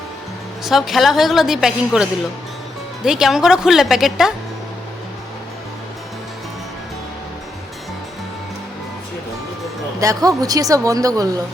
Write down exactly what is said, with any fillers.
সব খেলা হয়ে গেলো, দিয়ে প্যাকিং করে দিল। দেখি কেমন করে খুললে প্যাকেটটা। দেখো গুছিয়ে সব বন্ধ করলো।